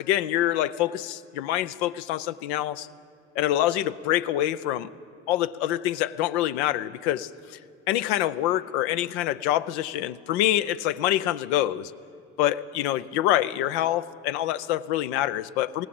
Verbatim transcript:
again, you're like focused, your mind's focused on something else, and it allows you to break away from all the other things that don't really matter, because any kind of work or any kind of job position, for me, it's like money comes and goes. But, you know, you're right, your health and all that stuff really matters. But for